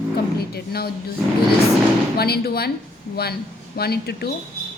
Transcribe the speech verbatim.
completed. Now do, do this. one into one, one. one into two,